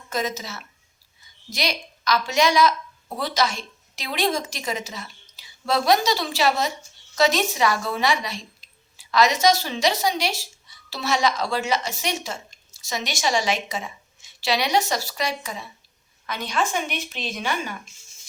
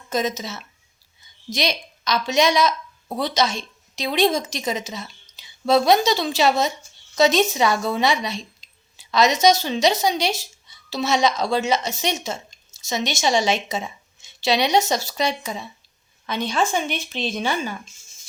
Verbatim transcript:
करत राहा. जे आपल्याला होत आहे तेवढी भक्ती करत राहा. भगवंत तुमच्यावर कधीच रागवणार नाही. आजचा सुंदर संदेश तुम्हाला आवडला असेल तर संदेशाला लाईक करा, चॅनलला सबस्क्राईब करा आणि हा संदेश प्रियजनांना